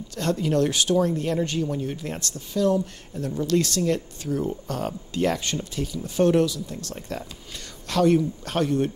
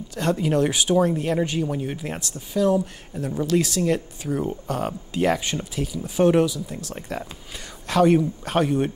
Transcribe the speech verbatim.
how, you know, you're storing the energy when you advance the film and then releasing it through uh, the action of taking the photos and things like that. How you how you would